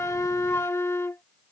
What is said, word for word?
(no speech)